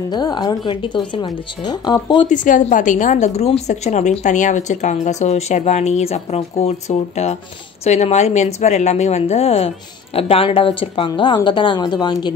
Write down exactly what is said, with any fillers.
வந்து around twenty thousand வந்துச்சு. போத்தீஸ்ல வந்து பார்த்தீங்கன்னா அந்த க்ரூம் செக்ஷன் அப்படின்னு தனியாக வச்சுருக்காங்க. ஸோ ஷெர்வானிஸ், அப்புறம் கோட் சூட்டு, ஸோ இந்த மாதிரி மென்ஸ் வேர் எல்லாமே வந்து பிராண்டடாக வச்சுருப்பாங்க. அங்கே தான் நாங்கள் வந்து வாங்கியிருந்தோம்.